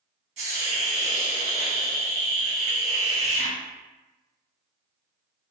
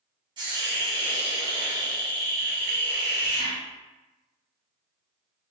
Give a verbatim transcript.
(no speech)